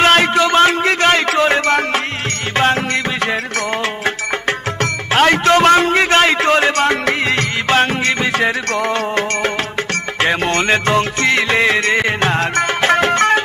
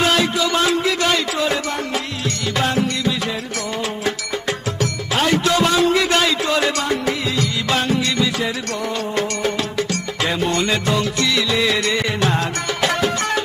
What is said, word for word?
গাইতো বাঙ্গি গাইতো রে বাঙ্গি বাঙ্গি বিষের গোল আইতো বাঙ্গি গাইতো রে বাঙ্গি বাঙ্গি বিষের গোল কেমনে দঙ্কিলে রে নাগ